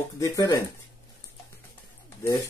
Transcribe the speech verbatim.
differenti. Deve